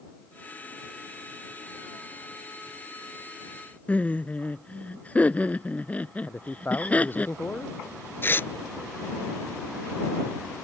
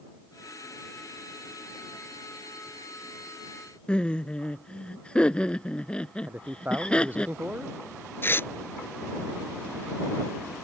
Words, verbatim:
Had to see sound you're looking for?